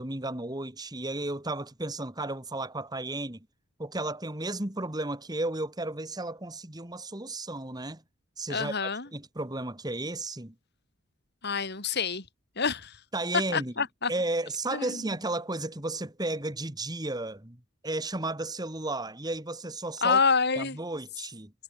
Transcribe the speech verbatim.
domingo à noite, e aí eu estava aqui pensando, cara, eu vou falar com a Tayene, porque ela tem o mesmo problema que eu, e eu quero ver se ela conseguiu uma solução, né? Você já Aham. imagina que problema que é esse? Ai, não sei. Tayene, é, sabe assim aquela coisa que você pega de dia, é chamada celular, e aí você só solta à Ai, noite?